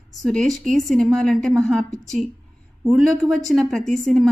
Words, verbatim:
సురేష్కి సినిమాలంటే మహా పిచ్చి. ఊళ్ళోకి వచ్చిన ప్రతి సినిమా